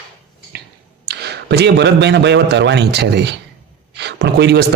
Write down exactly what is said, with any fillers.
પછી એ ભરતભાઈને ભાઈ હવે તરવાની ઈચ્છા થઈ, પણ કોઈ દિવસ